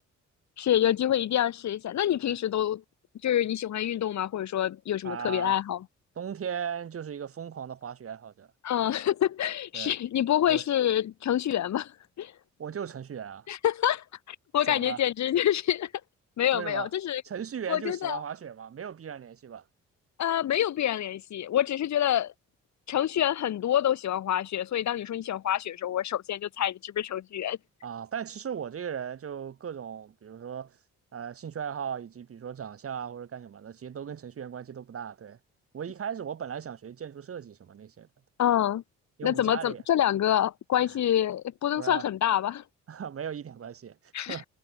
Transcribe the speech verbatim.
是，有机会一定要试一下。那你平时都就是你喜欢运动吗？或者说有什么特别的爱啊，好？冬天就是一个疯狂的滑雪爱好者。嗯，是对，你不会我是程序员吧？我就是程序员啊，我感觉怎么了？简直就是没有没有，为什么？就是程序员我觉得就喜欢滑雪吗？没有必然联系吧？呃没有必然联系，我只是觉得程序员很多都喜欢滑雪，所以当你说你喜欢滑雪的时候，我首先就猜你是不是程序员。啊，但其实我这个人就各种，比如说呃兴趣爱好，以及比如说长相啊或者干什么的，其实都跟程序员关系都不大。对，我一开始我本来想学建筑设计什么那些的，嗯，因为我那怎么们家里怎么这两个关系不能算不是很大吧？没有一点关系。